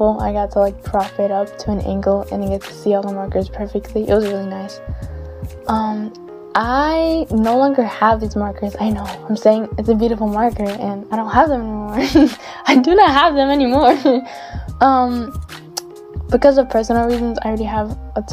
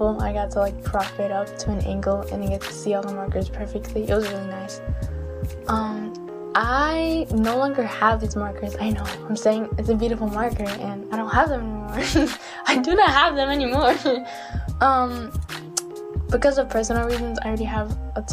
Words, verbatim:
Well, I got to like prop it up to an angle and get to see all the markers perfectly. It was really nice. Um, I no longer have these markers. I know, I'm saying it's a beautiful marker and I don't have them anymore. I do not have them anymore. um, because of personal reasons, I already have a